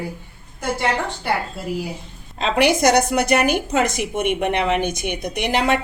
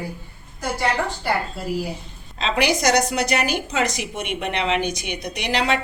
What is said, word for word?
તો ચાલો સ્ટાર્ટ કરીએ. આપણે સરસ મજાની ફણસી પૂરી બનાવવાની છે, તો તેના માટે